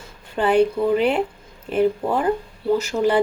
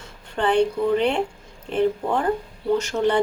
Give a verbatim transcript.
fry করে এরপর মশলা